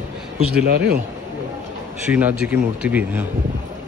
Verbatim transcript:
कुछ दिला रहे हो? श्रीनाथ जी की मूर्ति भी है यहाँ।